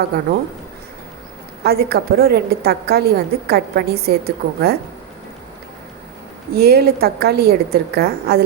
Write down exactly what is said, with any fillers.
ஆகணும். அதுக்கப்புறம் ரெண்டு தக்காளி வந்து கட் பண்ணி சேர்த்துக்கோங்க. ஏழு தக்காளி எடுத்திருக்கேன். அதில்